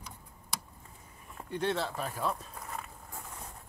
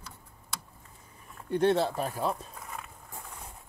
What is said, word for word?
You do that back up.